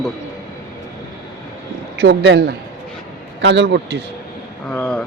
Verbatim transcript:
চোখ দেন না কাজল পট্টির